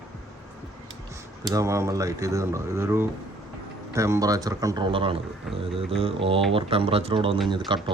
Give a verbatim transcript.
ഇതാണ് ലൈറ്റ്. ഇത് കണ്ടോ, ഇതൊരു ടെമ്പറേച്ചർ കൺട്രോളറാണിത്. അതായത് ഇത് ഓവർ ടെമ്പറേച്ചർ ഇവിടെ വന്നു കഴിഞ്ഞാൽ ഇത് കട്ട്